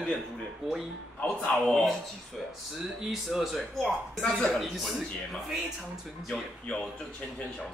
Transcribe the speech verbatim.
恋初恋，国一，好早哦。国一是几岁啊？十一、十二岁。哇，那是很纯洁嘛，非常纯洁。有有就牵牵小